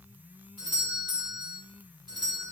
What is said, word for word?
(no speech)